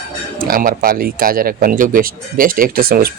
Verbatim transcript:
आम्रपाली, काजल अकबर जो best best actress हैं